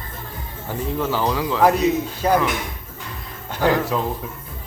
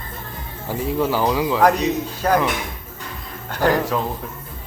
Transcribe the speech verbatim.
아니 이거 나오는 거야? 아리, 샤리. 어. 저